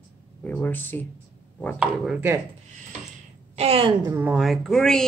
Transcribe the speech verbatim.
We will see what we will get. And my green.